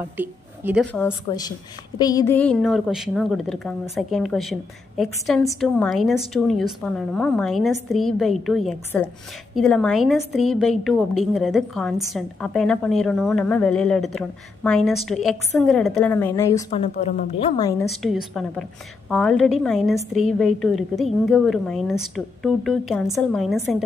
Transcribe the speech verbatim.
forty. இது first question. இப்போ இதே இன்னொரு क्वेश्चனும் கொடுத்திருக்காங்க. second question. X tends to minus two னு யூஸ் பண்ணனுமா minus three by two x ல. இதுல minus three by two அப்படிங்கிறது constant. அப்ப என்ன பண்ணிரணும் நம்ம வெளியில எடுத்துறணும். minus two xங்கற இடத்துல நம்ம என்ன யூஸ் பண்ண போறோம் அப்படினா minus two யூஸ் பண்ண போறோம். Already minus three by two இருக்குது. இங்க ஒரு minus two. two two cancel minus